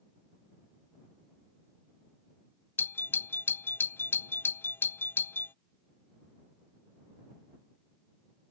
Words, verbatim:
(no speech)